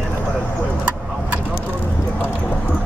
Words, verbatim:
Para el pueblo, aunque no todos sepan que la